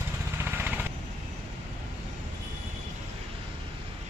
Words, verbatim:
(no speech)